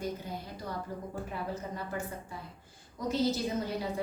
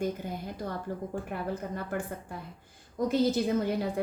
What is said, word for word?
देख रहे हैं तो आप लोगों को ट्रैवल करना पड़ सकता है। ओके, ये चीज़ें मुझे नज़र